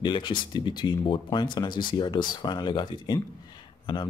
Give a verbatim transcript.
the electricity between both points, and as you see, I just finally got it in, and I'm